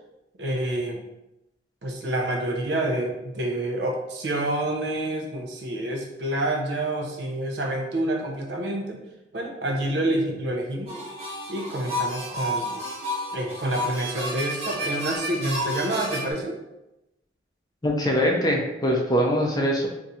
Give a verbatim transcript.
eh, pues la mayoría de, de opciones, si es playa o si es aventura completamente. Bueno, allí lo, elegí- lo elegimos y comenzamos con, eh, con la planeación de esto en una siguiente llamada, ¿te parece? Excelente, pues podemos hacer eso.